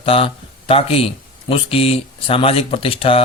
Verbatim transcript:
ताकि उसकी सामाजिक प्रतिष्ठा